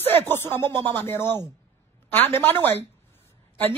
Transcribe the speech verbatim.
say ko so na mo mama me no hu ah me ma ne wai